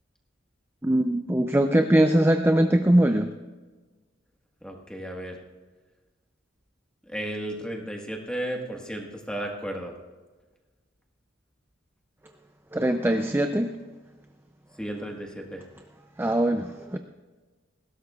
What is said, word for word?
Mm, creo que piensa exactamente como yo. Ok, a ver. El treinta y siete por ciento está de acuerdo. ¿treinta y siete? Sí, el treinta y siete. Ah, bueno.